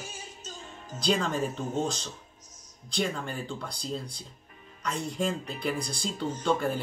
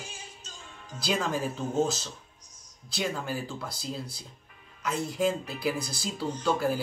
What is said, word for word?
Lléname de tu gozo. Lléname de tu paciencia. Hay gente que necesita un toque del